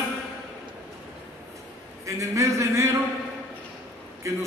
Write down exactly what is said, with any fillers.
en el mes de enero, que nos